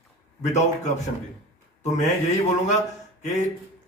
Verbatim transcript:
Without corruption के। तो मैं यही बोलूंगा कि